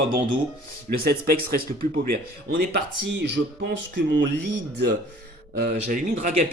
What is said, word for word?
Bandeau, le sept specs reste le plus populaire. On est parti, je pense que mon lead, euh, j'avais mis Dragapult.